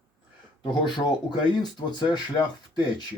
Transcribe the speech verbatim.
Того, що українство – це шлях втечі.